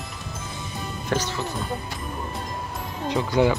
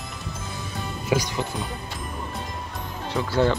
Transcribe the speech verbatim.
Fast food mu? Çok güzel yapmış.